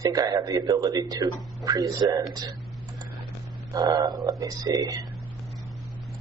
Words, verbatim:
I think I have the ability to present. Uh, let me see.